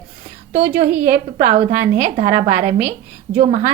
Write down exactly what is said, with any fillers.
तो जो ही ये प्रावधान है धारा बारह में, जो महान